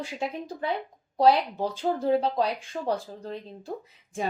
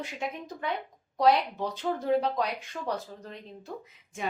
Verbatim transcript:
সেটা কিন্তু প্রায় কয়েক বছর ধরে বা কয়েকশো বছর ধরে কিন্তু